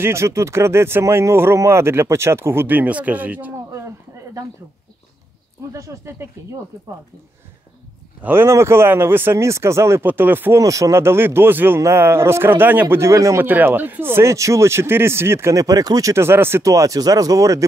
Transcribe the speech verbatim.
Скажіть, що тут крадеться майно громади, для початку Гудимі скажіть. Дам трубку. Ну за що ж це таке, йолки-палки. Галина Миколаївна, ви самі сказали по телефону, що надали дозвіл на розкрадання будівельного матеріалу. Це чуло чотири свідка, не перекручуйте зараз ситуацію. Зараз говорить